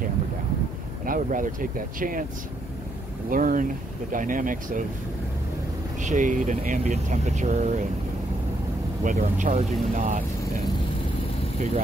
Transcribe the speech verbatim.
camber down. And I would rather take that chance, learn the dynamics of shade and ambient temperature and whether I'm charging or not, and